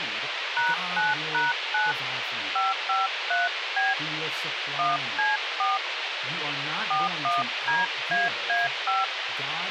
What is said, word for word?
need, God will provide for you. He will supply you. You are not going to outgive God